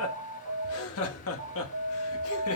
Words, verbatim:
(no speech)